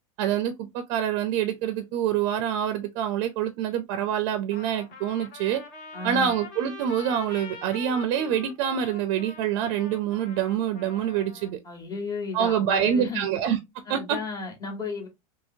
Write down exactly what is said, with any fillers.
அத வந்து குப்பைக்காரர் வந்து எடுக்கிறதுக்கு ஒரு வாரம் ஆவறதுக்கு அவங்களே கொளுத்துனது பரவால்ல அப்படின்னு தான் எனக்கு தோணுச்சு. ஆனா ஆ. அவங்க கொளுத்தும்போது அவங்கள அறியாமலே வெடிக்காம இருந்த வெடிகள்லாம் ரெண்டு, மூணு டம்மு டம்முன்னு வெடிச்சுது. ஐய்யய்யோ! இது அவங்க ஆறு பயந்துட்டாங்க. அதான் நம்ப